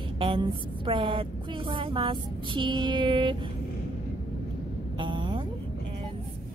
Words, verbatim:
and spread Christmas cheer.